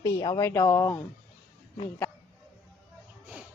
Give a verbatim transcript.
ปีเอาไว้ดองนี่